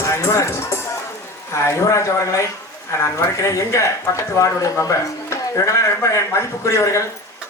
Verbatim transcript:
யுவராஜ் அவர்களை நான் வருகிறேன். எங்க பக்கத்து வார்டுடைய மெம்பர் இவங்கெல்லாம் ரொம்ப மதிப்புக்குரியவர்கள்.